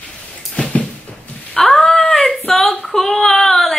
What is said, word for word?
Oh, it's so cool.